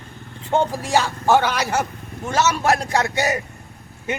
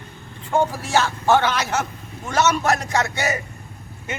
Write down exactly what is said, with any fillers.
सौंप दिया और आज हम गुलाम बन करके